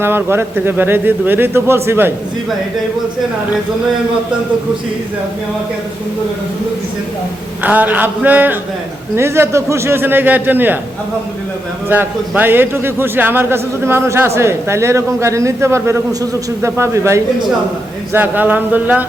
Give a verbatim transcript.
আমার ঘরের থেকে বেরিয়ে দিয়ে বেরিয়ে তো বলছি ভাই। জি ভাই, এটাই বলছেন, আর এর জন্যই আমি অত্যন্ত খুশি যে আপনি আমাকে এত সুন্দর একটা সুন্দর দিয়েছেন। আর আপনি নিজে তো খুশি হয়েছেন এই গাড়িটা নিয়ে? আলহামদুলিল্লাহ ভাই, ভাই এইটুকু খুশি। আমার কাছে যদি মানুষ আসে তাহলে এরকম গাড়ি নিতে পারবে, এরকম সুযোগ সুবিধা পাবি ভাই। ইনশাআল্লাহ। যাক আলহামদুলিল্লাহ।